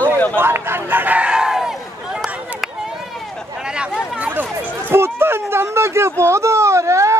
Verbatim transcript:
പുത്തൻ ചന്തക്ക് പോതോരേ.